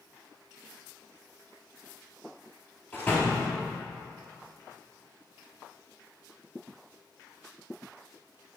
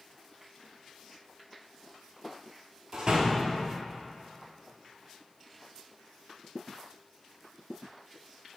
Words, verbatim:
(no speech)